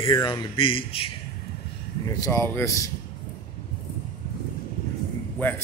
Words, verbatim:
Here on the beach, and it's all this wet